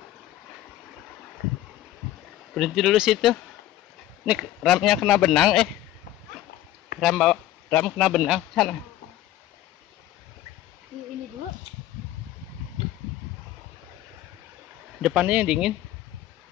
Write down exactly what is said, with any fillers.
Berhenti dulu situ. Ini remnya kena benang eh. Rem bawa, rem kena benang sana. Ini dulu. Depannya yang dingin.